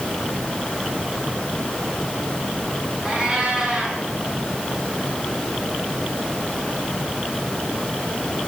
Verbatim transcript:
(no speech)